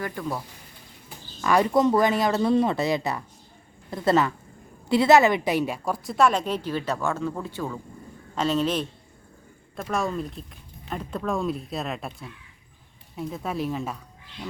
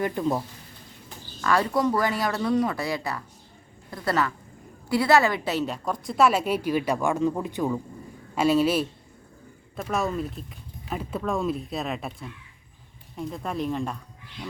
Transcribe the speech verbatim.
വെട്ടുമ്പോൾ ആ ഒരു കൊമ്പ് വേണമെങ്കിൽ അവിടെ നിന്നോട്ടെ ചേട്ടാ, നിർത്തണ. ഇത്തിരി തല വിട്ടതിൻ്റെ കുറച്ച് തല കയറ്റി വിട്ടപ്പോൾ അവിടെ നിന്ന് പൊടിച്ചോളും. അല്ലെങ്കിലേ അടുത്ത പ്ലാവുമ്മിലേക്ക് അടുത്ത പ്ലാവുമ്മിലേക്ക് കയറാട്ടെ അച്ഛൻ. അതിൻ്റെ തലയും കണ്ട